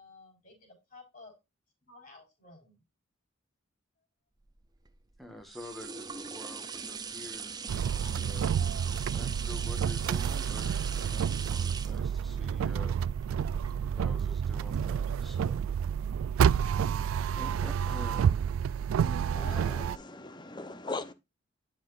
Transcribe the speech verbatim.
Uh, they did a pop up small house room. And I saw that this before I opened up here. That's still what they're doing, but uh, it's nice to see uh, houses doing that. So.